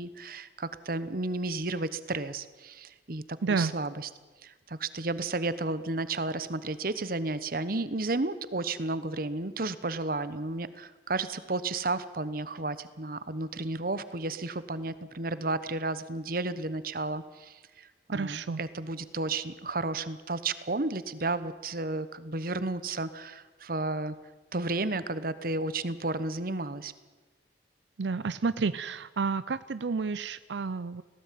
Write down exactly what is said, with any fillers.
как-то минимизировать стресс и такую Да. слабость. Так что я бы советовала для начала рассмотреть эти занятия. Они не займут очень много времени, но тоже по желанию. Но мне кажется, полчаса вполне хватит на одну тренировку. Если их выполнять, например, два-три раза в неделю для начала, а, Хорошо. это будет очень хорошим толчком для тебя вот э, как бы вернуться в то время, когда ты очень упорно занималась. Да, а смотри, а как ты думаешь, а,